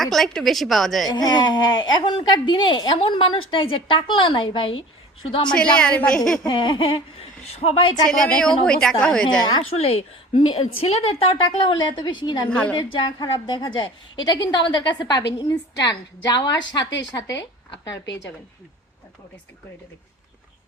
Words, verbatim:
টাকলা একটু বেশি পাওয়া যায়। হ্যাঁ হ্যাঁ, এখনকার দিনে এমন মানুষ নাই যে টাকলা নাই ভাই, শুধু আমার ছেলে আর মেয়ে, সবাই টাকলা দেখেন অবস্থা। হ্যাঁ আসলে ছেলেদের তাও টাকলা হলে এত বেশি না, মেয়েদের যা খারাপ দেখা যায়। এটা কিন্তু আমাদের কাছে পাবেন ইনস্ট্যান্ট, যাওয়ার সাথে সাথে আপনারা পেয়ে যাবেন। তারপর স্কিপ করে এটা দেখুন।